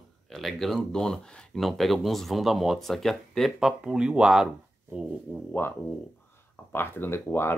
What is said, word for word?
Ela é grandona e não pega alguns vão da moto. Isso aqui é até para polir o aro. O, o, a, o, a parte onde é que o aro